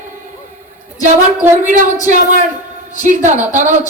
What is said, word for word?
যে আমার কর্মীরা হচ্ছে আমার শিরদানা, তারা হচ্ছে